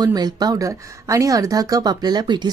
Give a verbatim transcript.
milk powder आणि अर्धा cup आपल्याला पिठी